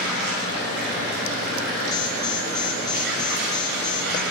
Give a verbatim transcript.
(no speech)